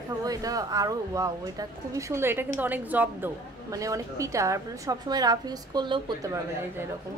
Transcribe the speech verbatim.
দেখাবো এটা আরো ওয়াও, এটা খুবই সুন্দর। এটা কিন্তু অনেক জব্দ, মানে অনেক পিটা, সবসময় রাফ ইউজ করলেও করতে পারবেন। এই যে এরকম